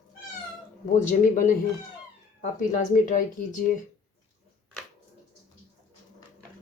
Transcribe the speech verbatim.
बहुत जमी बने हैं, आप भी लाजमी ट्राई कीजिए।